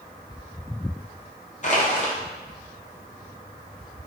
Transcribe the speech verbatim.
(no speech)